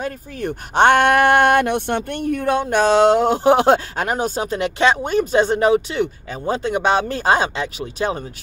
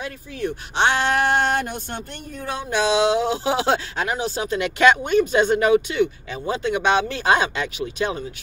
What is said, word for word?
Ready for you. I know something you don't know. And I know something that Cat Williams doesn't know too. And one thing about me, I am actually telling the truth.